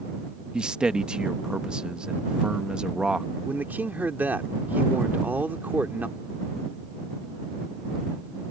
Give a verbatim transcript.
Be steady to your purposes and firm as a rock. When the king heard that, he warned all the court not